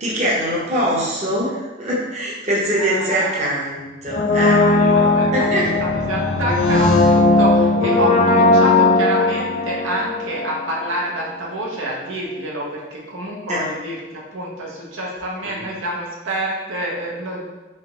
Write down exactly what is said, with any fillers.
ti chiedono posso per sedersi accanto. Eh? Si attacca tutto e ho cominciato chiaramente anche a parlare ad alta voce, a dirglielo, perché comunque voglio dirti, appunto, è successo a me, noi siamo esperte, eh, noi